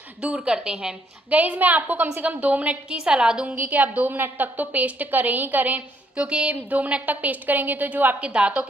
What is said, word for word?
दूर करते हैं। गाइज मैं आपको कम से कम दो मिनट की सलाह दूंगी कि आप दो मिनट तक तो पेस्ट करें ही करें, क्योंकि दो मिनट तक पेस्ट करेंगे तो जो आपके दांतों